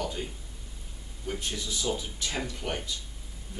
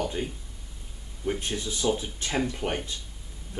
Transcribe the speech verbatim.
body, which is a sort of template